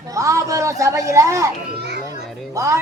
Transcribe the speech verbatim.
மாபெரும் சபையில